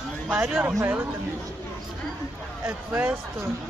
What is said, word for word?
Mario Raffaello também. É questo.